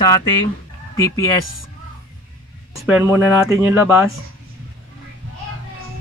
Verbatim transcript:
sa ating T P S. Spare muna natin yung labas.